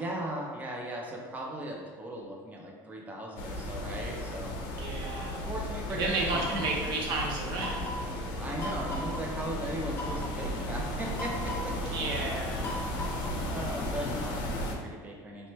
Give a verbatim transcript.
Yeah, yeah, yeah. So probably a total looking at like three thousand or so, right? So yeah. fourteen for then they want you to make three times the rent. I know. I'm like, how is anyone supposed to get that? Yeah. Uh,